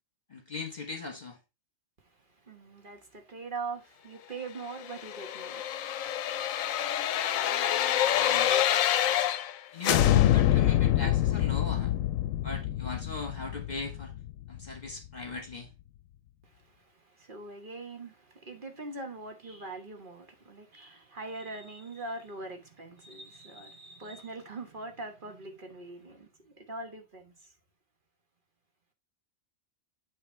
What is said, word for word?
and clean cities also. Mm, that's the trade-off. You pay more, but you get more. Hmm. In your country, maybe taxes are lower, but you also have to pay for some service privately. So again, it depends on what you value more, like higher earnings or lower expenses, or personal comfort or public convenience. It all depends.